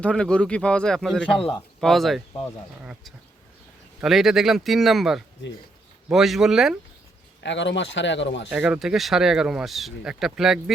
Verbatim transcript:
ধরনের গরু কি পাওয়া যায় আপনাদের? ইনশাআল্লাহ পাওয়া যায়, পাওয়া যায়। আচ্ছা, তাহলে এটা দেখলাম তিন নাম্বার। জি, বয়স বললেন এগারো মাস, সাড়ে এগারো মাস, এগারো থেকে সাড়ে এগারো মাস। একটা ফ্ল্যাগ